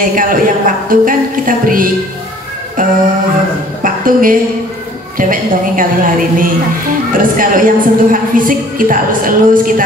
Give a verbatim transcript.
Eh, kalau yang waktu kan kita beri uh, waktu nggih, dewek dongeng kali hari ini. Terus kalau yang sentuhan fisik kita elus-elus, kita